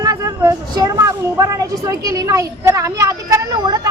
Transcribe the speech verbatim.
जर शेड मारून उभा राहण्याची सोय केली नाही तर आम्ही अधिकाऱ्यांना ओढत